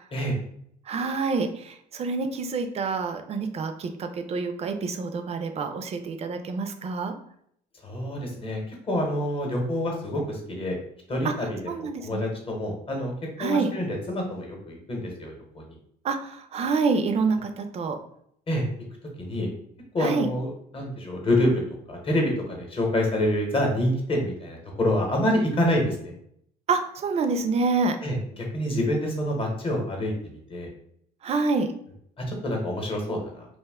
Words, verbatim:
ええ。はい。それに気づいた何かきっかけというか、エピソードがあれば教えていただけますか？そうですね。結構あの、旅行がすごく好きで、一人あ、そう旅でも友なんですね。達とも、あの、結婚はい。はしてるんで、妻ともよく行くんですよ、旅行に。あ、はい、いろんな方と。ええ、行く時に、結構あはい。の、なんでしょう、ルルブとかテレビとかで紹介されるザ人気店みたいなところはあまり行かないんですね。あ、そうなんですね。ええ、逆に自分でその街を歩いてみて、はい。うん、あ、ちょっとなんか面白そうだなと。